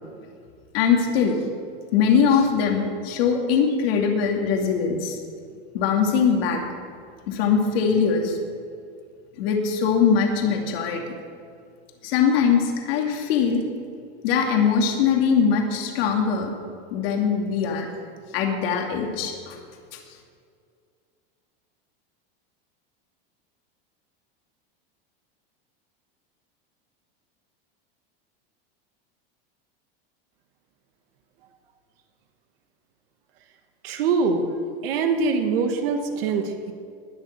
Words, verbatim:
And still, many of them show incredible resilience, bouncing back from failures with so much maturity. Sometimes I feel they are emotionally much stronger than we are at their age. True, and their emotional strength